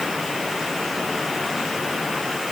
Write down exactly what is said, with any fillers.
(no speech)